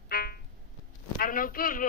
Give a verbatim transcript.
Arnautur